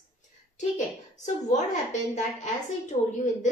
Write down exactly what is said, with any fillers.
ठीक है. So what happened that as I told you in this